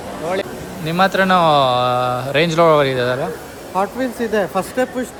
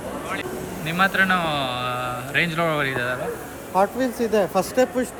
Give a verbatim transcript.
ನಿಮ್ಮ ಹತ್ರನೂ range rover ಇದೆ, ಹಾಟ್ ವೀಲ್ಸ್ ಇದೆ. First step